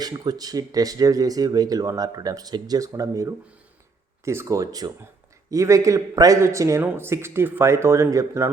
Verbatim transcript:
స్టేషన్కి వచ్చి test drive చేసి vehicle one or two times check చేసుకుండా మీరు తీసుకోవచ్చు. ఈ వెహికల్ ప్రైస్ వచ్చి నేను సిక్స్టీ ఫైవ్ థౌజండ్ చెప్తున్నాను.